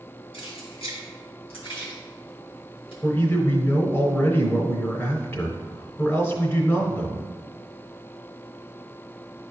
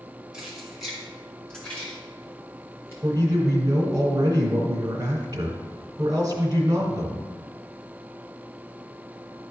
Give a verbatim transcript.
For either we know already what we are after, or else we do not know.